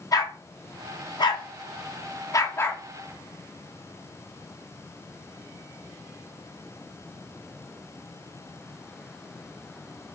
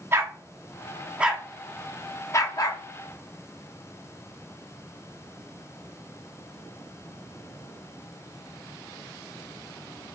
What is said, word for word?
(no speech)